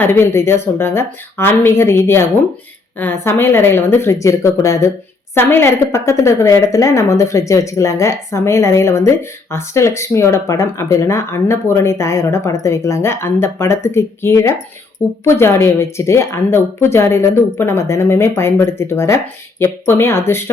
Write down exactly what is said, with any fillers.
அறிவியல் ரீதியாக சொல்கிறாங்க. ஆன்மீக ரீதியாகவும் சமையல் அறையில் வந்து ஃப்ரிட்ஜ் இருக்கக்கூடாது. சமையல் அறைக்கு பக்கத்தில் இருக்கிற இடத்துல நம்ம வந்து ஃப்ரிட்ஜை வச்சுக்கலாங்க. சமையல் அறையில் வந்து அஷ்டலக்ஷ்மியோட படம் அப்படி இல்லைன்னா அன்னபூரணி தாயாரோட படத்தை வைக்கலாங்க. அந்த படத்துக்கு கீழே உப்பு ஜாடியை வச்சுட்டு அந்த உப்பு ஜாடியிலேருந்து உப்பு நம்ம தினமுமே பயன்படுத்திட்டு வர எப்போவுமே அதிர்ஷ்டம்